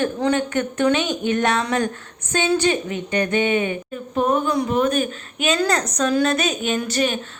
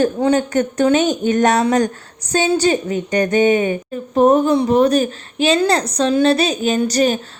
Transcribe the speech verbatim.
உனக்கு துணை இல்லாமல் சென்று விட்டது. போகும்போது என்ன சொன்னது என்று